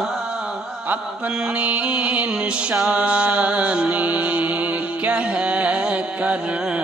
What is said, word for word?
अपनी निशानी कह कर